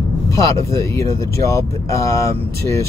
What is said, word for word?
part of the you know the job um, to